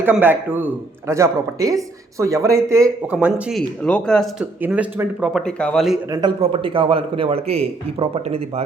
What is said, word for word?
Welcome back to Raza properties. So ఎవరైతే ఒక మంచి లో కాస్ట్ ఇన్వెస్ట్మెంట్ ప్రాపర్టీ కావాలి, రెంటల్ ప్రాపర్టీ కావాలనుకునే వాళ్ళకి ఈ ప్రాపర్టీ అనేది బాగా